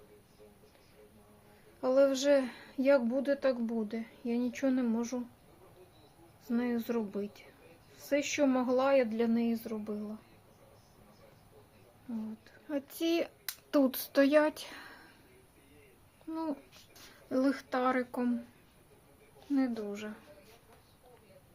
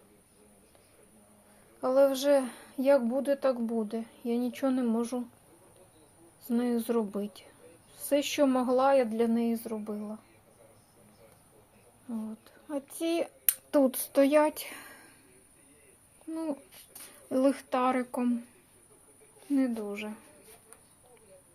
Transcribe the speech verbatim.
Але вже як буде, так буде. Я нічого не можу з нею зробити. Все, що могла, я для неї зробила. От. А ці тут стоять, ну, ліхтариком не дуже.